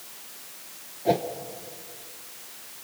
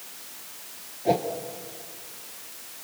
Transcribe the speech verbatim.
(no speech)